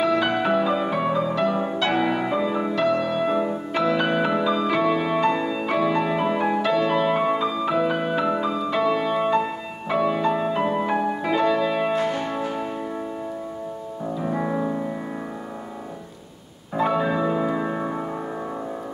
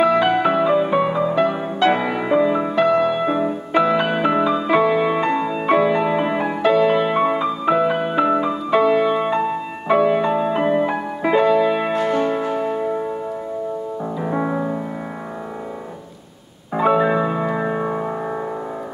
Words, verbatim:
(no speech)